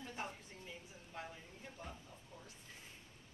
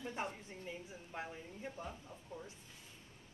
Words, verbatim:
without using names and violating HIPAA, of course.